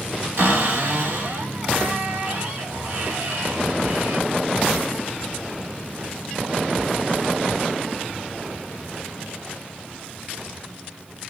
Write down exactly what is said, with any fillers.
(no speech)